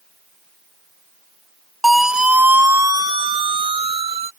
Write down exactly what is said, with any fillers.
(no speech)